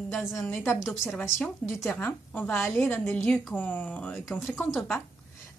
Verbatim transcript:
Dans une étape d'observation du terrain, on va aller dans des lieux qu'on qu'on ne fréquente pas